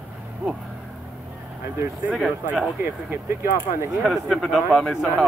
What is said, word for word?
Ooh. There's things, it's like, okay, if we can pick you off on the hand, it's gotta step it up on me somehow.